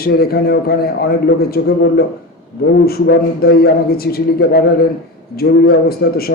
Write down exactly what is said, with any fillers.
এখানে ওখানে অনেক লোকের চোখে পড়লো। বহু শুভানুধ্যায়ী আমাকে চিঠি লিখে পাঠালেন। জরুরি অবস্থা তো